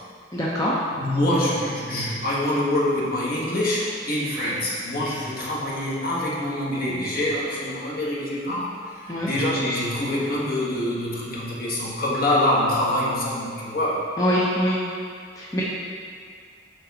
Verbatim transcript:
D'accord. Moi, je je je I wanna work with my English in France. Moi, je veux travailler avec mon anglais. J'ai appris en Amérique du Nord. Ouais. Déjà, j'ai j'ai trouvé plein de de de trucs intéressants. Comme là là, on travaille ensemble, tu vois? Oui, oui. Mais